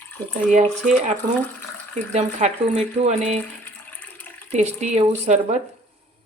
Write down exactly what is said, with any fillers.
તો તૈયાર છે આપણું એકદમ ખાટું મીઠું અને ટેસ્ટી એવું શરબત।